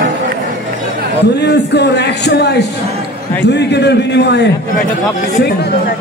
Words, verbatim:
Doliu score actualized. দুই উইকেটের বিনিময়ে